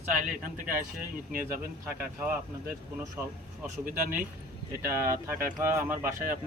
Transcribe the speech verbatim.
চাইলে এখান থেকে এসে ইট নিয়ে যাবেন। থাকা খাওয়া আপনাদের কোনো অসুবিধা নেই। এটা থাকা খাওয়া আমার বাসায় আপনি